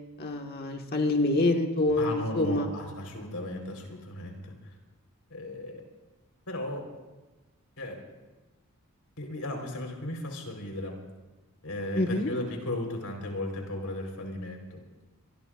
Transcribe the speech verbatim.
uhm, il fallimento, Ah, no, no, insomma. as assolutamente, assolutamente. Ehm, però, eh mi mi ah, questa cosa qui mi fa sorridere, ehm, perché io Mh-mh. da piccolo ho avuto tante volte paura del fallimento.